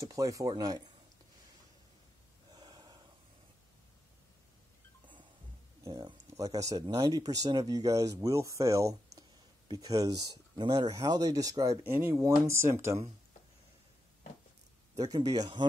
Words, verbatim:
to play Fortnite. Yeah, like I said, ninety percent of you guys will fail because no matter how they describe any one symptom, there can be a hundred